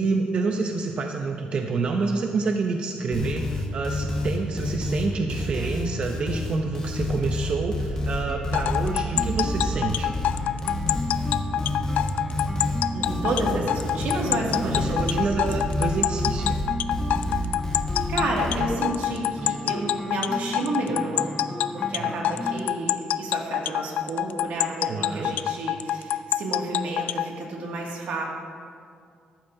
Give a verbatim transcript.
E eu não sei se você faz há muito tempo ou não, mas você consegue me descrever uh, se, tem, se você sente diferença desde quando você começou uh, para hoje e o que você sente? Todas essas rotinas ou essa rotina? Essa rotina do, do exercício. Cara, eu senti que eu, minha autoestima melhorou, porque acaba que isso afeta o nosso corpo, né? A maneira que a gente se movimenta, fica tudo mais fácil.